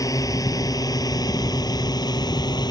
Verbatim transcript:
(no speech)